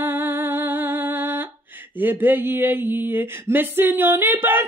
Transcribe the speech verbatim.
Ebe ye ye, me signoni ban